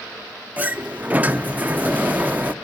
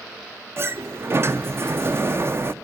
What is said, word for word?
(no speech)